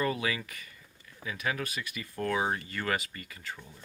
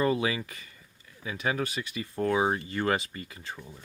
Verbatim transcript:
Link Nintendo sixty-four U S B controller.